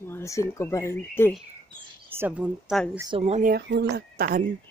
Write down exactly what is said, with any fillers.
Mga five twenty sa buntag. So, muna akong laktan.